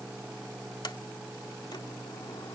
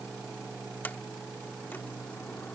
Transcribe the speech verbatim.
(no speech)